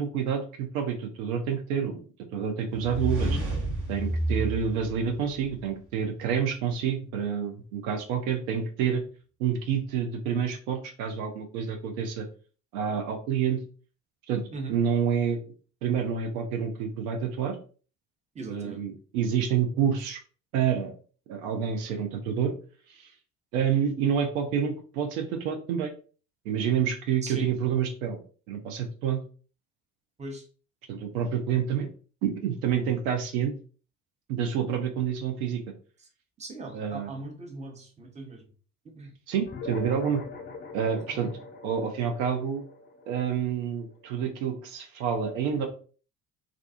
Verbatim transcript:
um cuidado que o próprio tatuador tem que ter. O tatuador tem que usar luvas, tem que ter vaselina consigo, tem que ter cremes consigo para um caso qualquer, tem que ter um kit de primeiros socorros caso alguma coisa aconteça a- ao cliente. Portanto, Uhum. não é, primeiro, não é qualquer um que, que vai tatuar. Exatamente. Um, existem cursos para alguém ser um tatuador, um, e não é qualquer um que pode ser tatuado também. Imaginemos que, que eu Sim, tenha problemas de pele, eu não posso ser tatuado. pois. Portanto, o próprio cliente também, também tem que estar ciente da sua própria condição física. Sim, há, há, há Uh, muitas nuances, muitas mesmo. sim, sem dúvida alguma. Uh, portanto, ao, ao fim e ao cabo, um, tudo aquilo que se fala, ainda